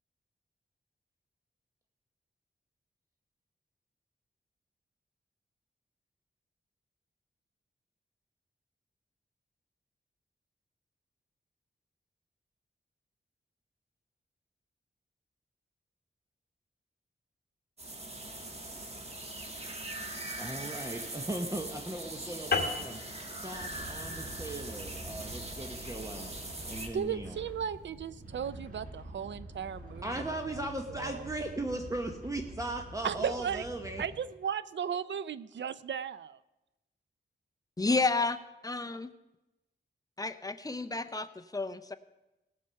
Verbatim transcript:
I don't know, I don't know what was going on with that one. Thoughts on the trailer? Uh, let's go to Joanne. Did it seem like they just told you about the whole entire movie? I thought we saw the. I agree. It was from we saw the whole like, movie. I just watched the whole movie just now. Yeah. Um. I I came back off the phone. So